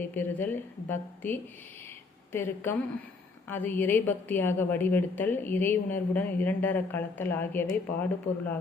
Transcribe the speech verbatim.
பெறுதல், பக்தி பெருக்கம், அது இறை பக்தியாக வடிவெடுத்தல், இறை உணர்வுடன் இரண்டர கலத்தல் ஆகியவை பாடுபொருளாகும்.